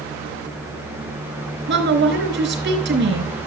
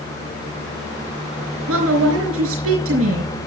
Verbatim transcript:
Mama, why don't you speak to me?